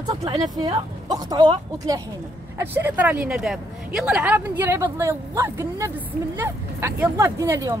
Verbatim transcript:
تطلعنا فيها وقطعوها وتلاحينا. هادشي اللي طرا لينا دابا. يلا العرب ندير عباد الله، يلا قلنا بسم الله، يلا بدينا اليوم.